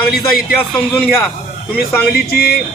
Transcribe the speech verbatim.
सांगलीचा इतिहास समजून घ्या. तुम्ही सांगलीची